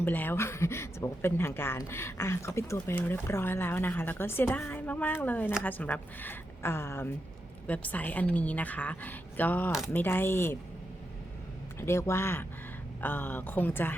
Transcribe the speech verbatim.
ไปแล้วจะบอกว่าเป็นทางการอ่ะเขาปิดตัวไปเรียบร้อยแล้วนะคะแล้วก็เสียดายมากๆเลยนะคะสำหรับเว็บไซต์อันนี้นะคะก็ไม่ได้เรียกว่าคงจะ